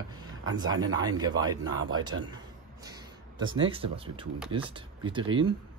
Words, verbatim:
an seinen Eingeweiden arbeiten. Das nächste, was wir tun, ist, wir drehen